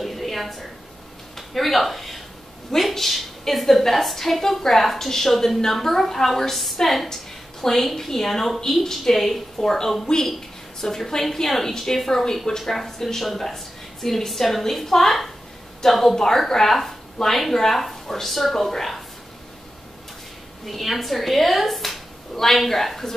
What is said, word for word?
The answer. Here we go. Which is the best type of graph to show the number of hours spent playing piano each day for a week? So if you're playing piano each day for a week, which graph is going to show the best? It's going to be stem and leaf plot, double bar graph, line graph, or circle graph. The answer is line graph, because